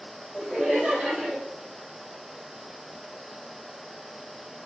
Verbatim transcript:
(no speech)